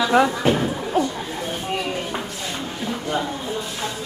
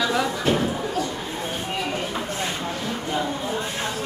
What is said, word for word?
Hah?